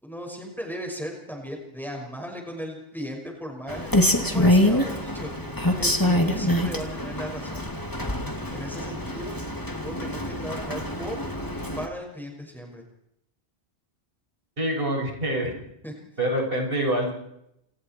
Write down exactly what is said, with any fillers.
Uno siempre debe ser también de amable con el cliente por más This is por así rain dicho, outside uno at siempre night. va a tener la razón. En ese sentido, vos tenés que trabajar por y para el cliente siempre. Sí, como que de repente igual